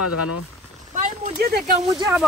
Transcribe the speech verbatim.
भाई मुझे देखा मुझे